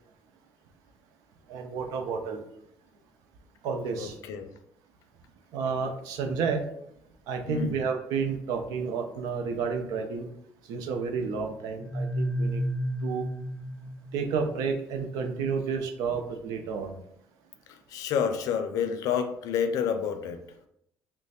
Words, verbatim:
and water bottle on this. Okay. Uh, Sanjay, I think we Hmm. have been talking on, uh, regarding trekking since a very long time. I think we need to take a break and continue this talk later on. Sure, sure. We'll talk later about it.